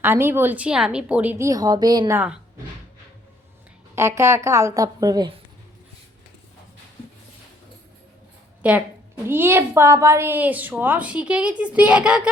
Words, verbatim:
আমি বলছি আমি পরিধি হবে না, একা একা আলতা পরবে। দেখ রে বাবা রে, সব শিখে গেছিস তুই একা একা।